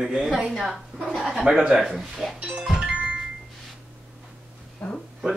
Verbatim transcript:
Game? I know. Michael Jackson. Yeah. Oh? What?